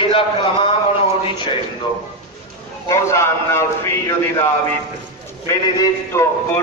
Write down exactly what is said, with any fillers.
ed acclamavano dicendo: Osanna al figlio di David, benedetto